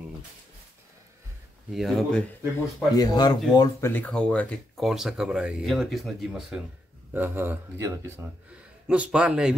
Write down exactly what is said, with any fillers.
यहाँ पे ये हर वॉल पे लिखा हुआ है कि कौन सा कमरा है ये। Где написано Дима сын? Ага. Где написано? Ну, спальня.